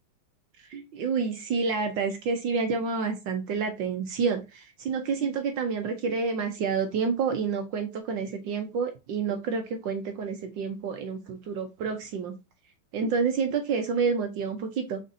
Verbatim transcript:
Uy, sí, la verdad es que sí me ha llamado bastante la atención, sino que siento que también requiere demasiado tiempo y no cuento con ese tiempo y no creo que cuente con ese tiempo en un futuro próximo. Entonces siento que eso me desmotiva un poquito.